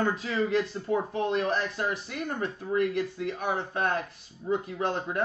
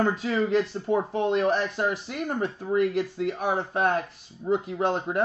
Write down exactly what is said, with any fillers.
Number two gets the Portfolio X R C. Number three gets the Artifacts Rookie Relic Redemption.